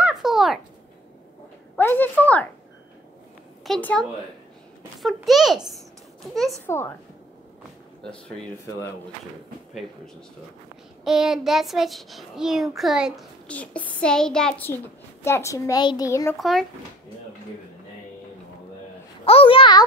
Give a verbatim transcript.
that for? What is it for? Can you tell me? For this. What's this for? That's for you to fill out with your papers and stuff. And that's what you could say that you that you made the unicorn? Yeah, give it a name, all that. Oh yeah. I'll